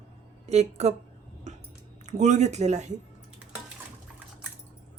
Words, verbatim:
एक कप गूळ घेतलेला आहे.